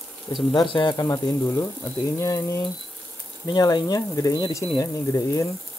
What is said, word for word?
Oke, sebentar saya akan matiin dulu. Matiinnya ini ini nyalainnya, gedeinnya di sini ya. Ini gedein